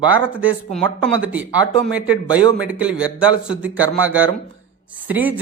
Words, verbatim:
భారతదేశపు మొట్టమొదటి automated biomedical వ్యర్థాల శుద్ధి కర్మాగారం శ్రీ